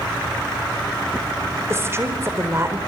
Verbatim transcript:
The streets of the Latin